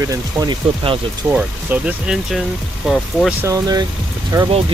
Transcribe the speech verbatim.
one hundred twenty foot-pounds of torque. So this engine for a four-cylinder turbo